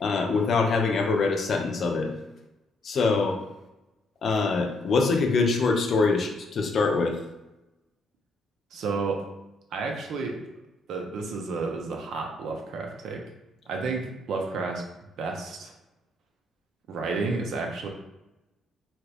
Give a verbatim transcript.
uh, without having ever read a sentence of it. So, uh, what's like a good short story to, sh to start with? So, I actually, the, this is a this is a hot Lovecraft take. I think Lovecraft's best writing is actually